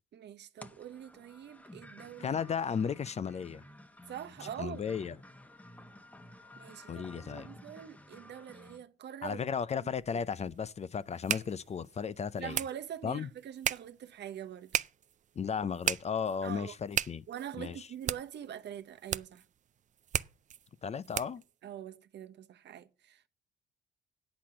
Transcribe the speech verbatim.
ماشي، طب قولي طيب ايه الدولة؟ كندا امريكا الشماليه، صح، مش اه. الجنوبيه. ماشي، طب قولي لي هسألك طيب. مثلا ايه الدولة اللي هي القارة على فكره هو كده فرق الوحيدة؟ ثلاثه، عشان بس تبقى فاكر، عشان ماسك السكور فرق ثلاثه لا، ليا. هو لسه اتنين على تمام. فكرة، عشان انت غلطت في حاجة برضه. لا ما غلط، اه اه اه، ماشي، فرق اتنين. وانا غلطت ماشي. فيه دلوقتي، يبقى تلاتة. ايوه صح. ثلاثه اه. اه بس كده انت صح، ايوه.